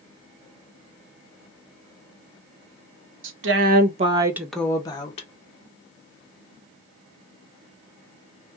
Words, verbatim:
Stand by to go about.